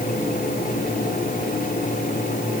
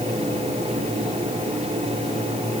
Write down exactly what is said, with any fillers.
(no speech)